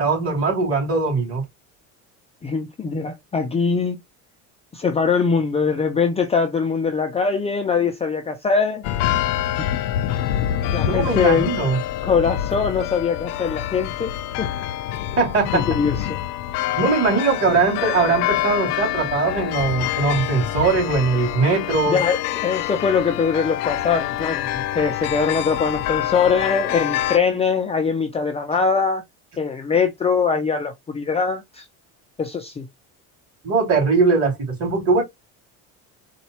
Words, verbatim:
Estamos normal jugando dominó. Ya, aquí se paró el mundo. De repente estaba todo el mundo en la calle, nadie sabía qué hacer. La Estuvo gente, el pegadito. corazón, no sabía qué hacer la gente. Qué curioso. No me imagino que habrán, habrán personas o sea, atrapadas en los, en los ascensores o en el metro. Ya, eso fue lo que Pedro los pasaba, claro. Que se quedaron atrapados en ascensores, en trenes, ahí en mitad de la nada, en el metro, ahí a la oscuridad. Eso sí. No, terrible la situación, porque bueno,